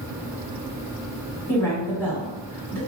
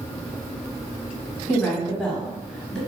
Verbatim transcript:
He rang the bell.